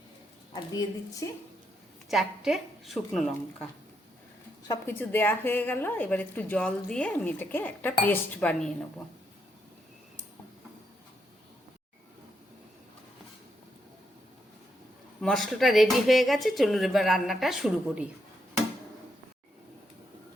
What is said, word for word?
আর দিয়ে দিচ্ছি চারটে শুকনো লঙ্কা। সব কিছু দেওয়া হয়ে গেল। এবার একটু জল দিয়ে আমি এটাকে একটা পেস্ট বানিয়ে নেব। মশলাটা রেডি হয়ে গেছে, চলুন এবার রান্নাটা শুরু করি।